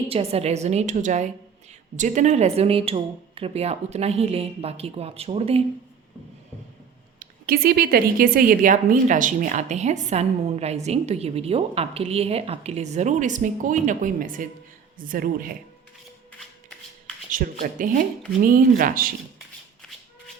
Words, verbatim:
जैसा रेजोनेट हो जाए, जितना रेजोनेट हो कृपया उतना ही लें, बाकी को आप छोड़ दें। किसी भी तरीके से यदि आप मीन राशि में आते हैं, सन मून राइजिंग, तो ये वीडियो आपके लिए है। आपके लिए ज़रूर इसमें कोई ना कोई मैसेज ज़रूर है। शुरू करते हैं मीन राशि।